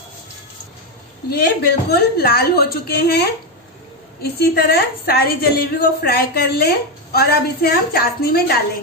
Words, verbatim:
ये बिल्कुल लाल हो चुके हैं। इसी तरह सारी जलेबी को फ्राई कर लें और अब इसे हम चाशनी में डालें।